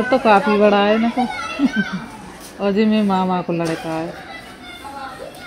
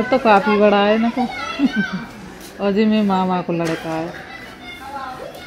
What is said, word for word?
तो काफी बड़ा है ना को और जी में मामा को लड़का है।